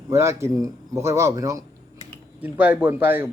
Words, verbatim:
เวลากินบ่ค่อยเว้าพี่น้องกินไปบ่นไป